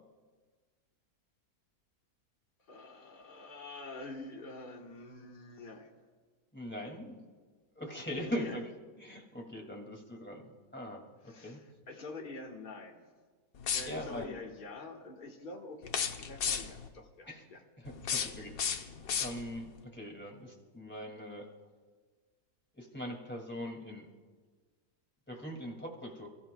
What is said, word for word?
Äh, äh, nein. Nein? Okay, Nein. okay. Okay, dann bist du dran. Ah, okay. Ich glaube eher nein. Äh, ich Eher glaube nein. eher ja. Ich glaube, okay. Ich sag mal ja. Doch, ja, ja. Okay, okay. Ähm, okay, dann ist meine, ist meine Person in, berühmt in Popkultur.